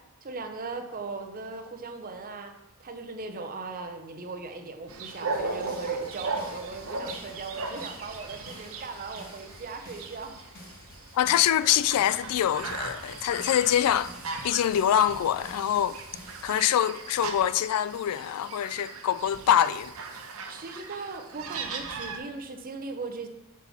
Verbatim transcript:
就两个狗子互相闻啊，它就是那种啊，你离我远一点，我不想跟任何人交朋友，我也不想社交，我就想把我的事情干完，我回家睡觉。啊，它是不是 P T S D？ 我觉得它它在街上，毕竟流浪过，然后可能受受过其他的路人啊，或者是狗狗的霸凌。谁知道？我感觉指定是经历过这